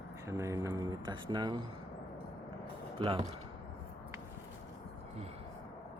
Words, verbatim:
Siya na yung namimitas ng cloud.